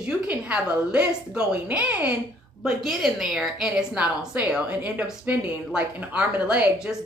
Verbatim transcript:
You can have a list going in, but get in there and it's not on sale and end up spending like an arm and a leg just